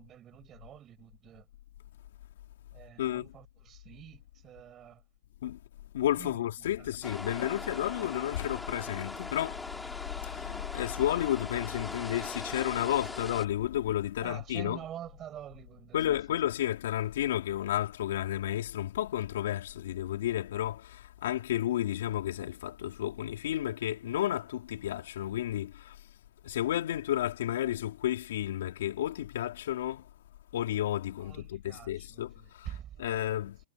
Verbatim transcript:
Benvenuti ad Hollywood, eh, Mm. Wolf of Wall Street, eh, Wolf of Wall Street, sì, benvenuti ad Hollywood, non ce l'ho presente, però eh, su Hollywood penso intendessi C'era una volta ad Hollywood, quello di ah, c'era una Tarantino. volta ad Hollywood, Quello, sì, è- sì, quello sì è Tarantino, che è un altro grande maestro, un po' controverso ti devo dire, però anche lui diciamo che sa il fatto suo con i film che non a tutti piacciono, quindi se vuoi avventurarti magari su quei film che o ti piacciono o li odi con o non tutto ti te piacciono, stesso, sì. eh,